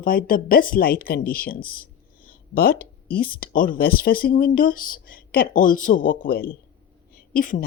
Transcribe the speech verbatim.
provide the best light conditions. But east or west facing windows can also work well. If